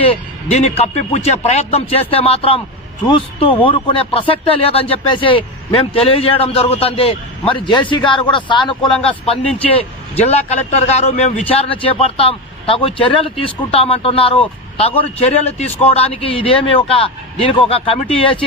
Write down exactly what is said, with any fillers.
దీన్ని కప్పిపుచ్చే ప్రయత్నం చేస్తే మాత్రం చూస్తూ ఊరుకునే ప్రసక్తే లేదని చెప్పేసి మేము తెలియజేయడం జరుగుతుంది. మరి జేసీ గారు కూడా సానుకూలంగా స్పందించి జిల్లా కలెక్టర్ గారు మేము విచారణ చేపడతాం, తగు చర్యలు తీసుకుంటామంటున్నారు. తగు చర్యలు తీసుకోవడానికి ఇదేమి ఒక దీనికి ఒక కమిటీ వేసి